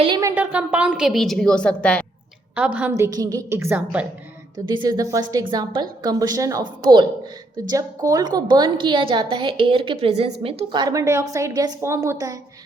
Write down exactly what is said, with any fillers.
Element और compound के बीच भी हो सकता है। अब हम देखेंगे एग्जाम्पल। तो this is the first example, combustion of coal. तो जब कोल को बर्न किया जाता है एयर के प्रेजेंस में तो कार्बन डाइऑक्साइड गैस फॉर्म होता है।